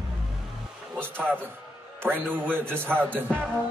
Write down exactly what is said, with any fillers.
What's poppin'? Brand new whip, just hopped in.